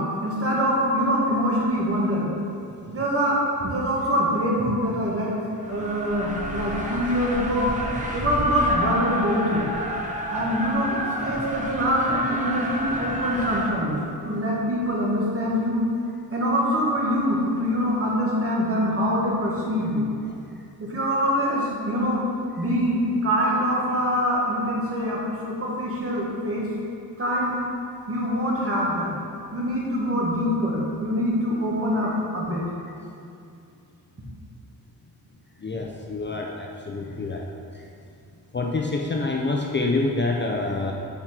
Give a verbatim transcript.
instead of, you know, emotionally wonder. There's a there's also a great book that I read uh, like two years ago. It was about vulnerability, and you know it says that love and energy open sometimes to let people understand you, and also for you to you know understand them how they perceive you. If you're always you know being kind of uh, you can say a superficial face time, you won't have that. You need to go deeper. You need to open up a bit. Yes, you are absolutely right. For this section, I must tell you that uh,